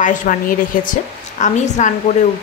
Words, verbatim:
পায়েস বানিয়ে রেখেছে। আমি স্নান করে